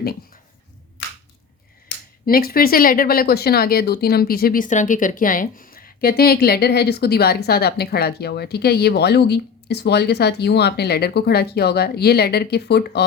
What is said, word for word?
Next फिर से ladder वाला क्वेश्चन आ गया, दो तीन हम पीछे भी इस तरह के करके आए हैं। कहते हैं एक लेडर है जिसको दीवार के साथ आपने खड़ा किया हुआ है, ठीक है, ये वॉल होगी, इस वॉल के साथ यूँ आपने लेडर को खड़ा किया होगा, ये लेडर के फुट और